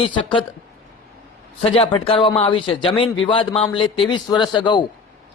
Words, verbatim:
સખત સજા ફટકારવામાં આવી છે। જમીન વિવાદ મામલે ત્રેવીસ વર્ષ અગાઉ